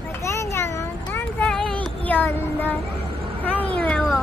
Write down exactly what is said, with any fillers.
我跟你讲了，刚才有人，他以为我。